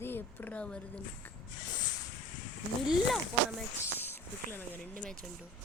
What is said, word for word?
எப்படா வருது எனக்கு. மில்ல போன மேட்ச் இருக்குல்ல, நாங்கள் ரெண்டு மேட்ச் வந்துட்டோம்.